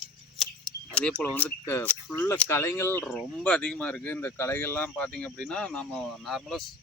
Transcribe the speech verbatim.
அதே போல் வந்து க ஃபுல்லாக களைகள் ரொம்ப அதிகமாக இருக்குது. இந்த களைகள்லாம் பார்த்திங்க அப்படின்னா நம்ம நார்மலாக